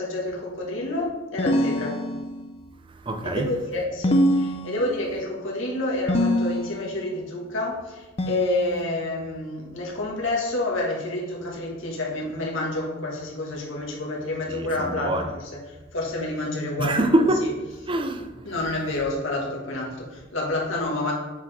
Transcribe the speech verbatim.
assaggiato il coccodrillo e la zebra. Ok. E devo dire, sì, e devo dire che il coccodrillo era fatto insieme ai fiori di zucca e mm, nel complesso, vabbè, i fiori di zucca fritti, cioè me, me li mangio con qualsiasi cosa ci come, ci come mettere in mezzo Sì, pure la sono planta, buoni. forse, forse me li mangerei uguali, sì. No, non è vero, ho sparato troppo in alto. La planta no, ma